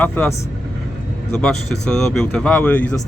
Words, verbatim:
Atlas. Zobaczcie, co robią te wały i